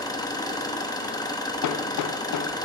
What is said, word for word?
(no speech)